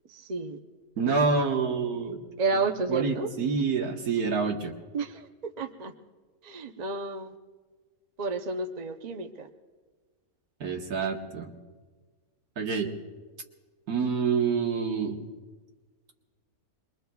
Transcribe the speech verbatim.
Sí. No, Era ocho, ¿cierto? policía, sí, era ocho. No, por eso no estudio química. Exacto. Ok. Mm,